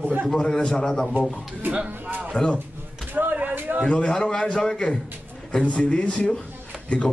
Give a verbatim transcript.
Porque tú no regresarás tampoco. ¿Hello? Y lo dejaron a él, ¿sabe qué? En silicio y con